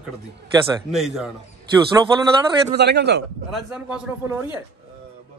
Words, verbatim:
कैसा है? नहीं जाना। क्यों? स्नोफॉल होने जाना? रेत में जाने का? राजस्थान में कौन स्नोफॉल हो रही है?